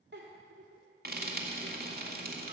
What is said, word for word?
(no speech)